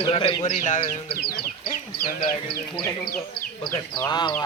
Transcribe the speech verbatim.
લાગે